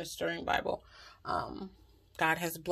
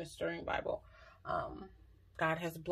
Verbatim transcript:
Stirring Bible. Um, God has blessed